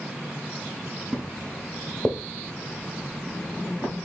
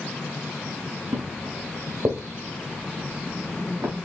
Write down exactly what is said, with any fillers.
(no speech)